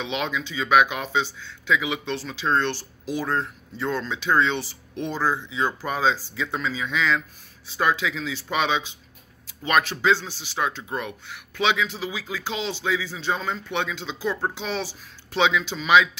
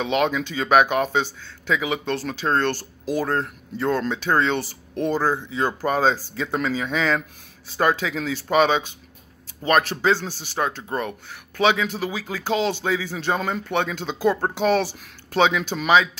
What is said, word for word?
Log into your back office, take a look at those materials, order your materials, order your products, get them in your hand, start taking these products. Watch your businesses start to grow. Plug into the weekly calls, ladies and gentlemen. Plug into the corporate calls. Plug into my